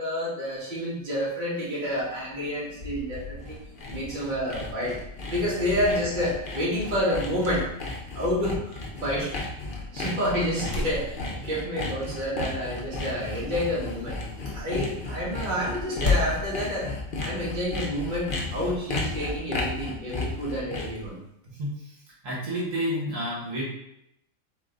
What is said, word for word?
uh, the, she will definitely get uh, angry and she definitely makes him uh, fight because they are just uh, waiting for a moment how to fight. So I just uh, kept my thoughts that and I just uh, enjoy the moment. I I don't know. I'm just uh, after that uh, I'm enjoying the moment how she's taking everything, every food and everyone. Actually, they um, wait